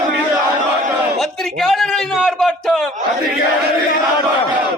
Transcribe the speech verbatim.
பத்திரிகையாளர்களின் ஆர்ப்பாட்டம்.